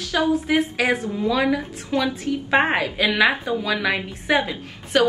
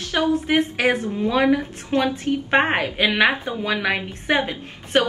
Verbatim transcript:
shows this as one twenty-five and not the one ninety-seven. So